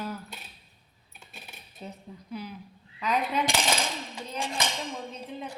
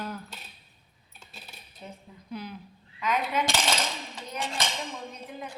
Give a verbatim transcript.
చేస్తున్నా. Hi friends, biryani అయితే మూడు విజిల్